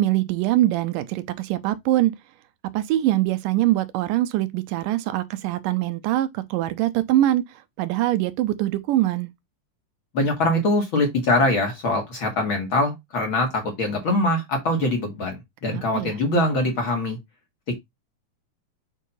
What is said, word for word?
Milih diam dan gak cerita ke siapapun. Apa sih yang biasanya membuat orang sulit bicara soal kesehatan mental ke keluarga atau teman, padahal dia tuh butuh dukungan? Banyak orang itu sulit bicara ya soal kesehatan mental karena takut dianggap lemah atau jadi beban dan Kenapa khawatir ya? juga nggak dipahami.